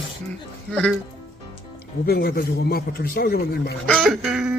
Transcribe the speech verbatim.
오백 원 갖다 주고 엄마 아빠 둘이 싸우게 만들지 말고.